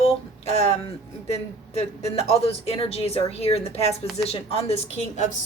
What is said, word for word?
um, then the, then the, all those energies are here in the past position on this King of